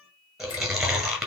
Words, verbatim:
(no speech)